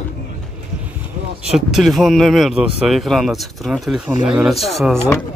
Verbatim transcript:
Şu telefon nomer do'stlar, ekranda chiqib turgan telefon nomeri chiqsa